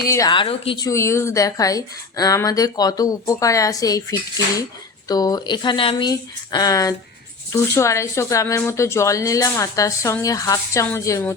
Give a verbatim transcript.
আরও কিছু ইউজ দেখাই, আমাদের কত উপকারে আসে এই ফিটকিরি। তো এখানে আমি দুশো আড়াইশো গ্রামের মতো জল নিলাম আর তার সঙ্গে হাফ চামচের মতো